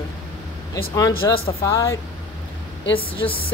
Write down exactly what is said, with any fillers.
It's unjustified. It's just